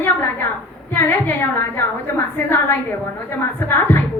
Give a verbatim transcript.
ရောက်လာကြပြန်လဲပြန်ရောက်လာကြအောင်ကျွန်မစဉ်းစားလိုက်တယ်ပေါ့နော်ကျွန်မစကားထိုင်